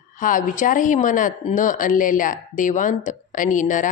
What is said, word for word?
हा विचारही मनात न आणलेल्या देवांत आणि नरा